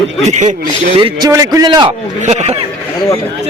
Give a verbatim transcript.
തിരിച്ചു വിളിക്കില്ലല്ലോ.